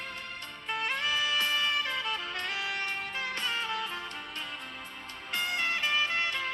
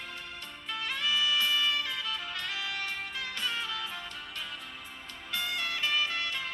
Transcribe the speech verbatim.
(no speech)